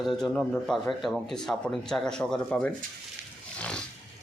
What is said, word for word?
জন্য আপনার পারফেক্ট এবং কি সাপোর্টিং চাকা সহকারে পাবেন।